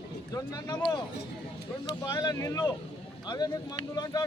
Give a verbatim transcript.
జొన్నన్నము రెండు బాయిల నీళ్ళు అదే నీకు మందులు అంటాడు.